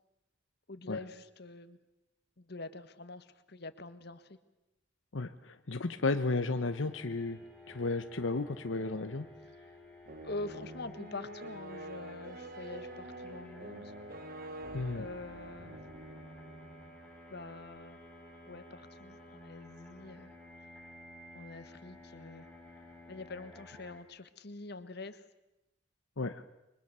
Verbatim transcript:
Ouais. Au-delà juste, heu, de la performance, je trouve qu'il y a plein de bienfaits. Ouais. Du coup, tu parlais de voyager en avion, tu tu voyages tu vas où quand tu voyages en avion? Heu, franchement un peu partout, hein, je je voyage partout dans le monde. Mmh. Heu, bah, ouais partout, en Asie, heu, en Afrique, heu, là il y a pas longtemps je suis allée en Turquie, en Grèce. Ouais.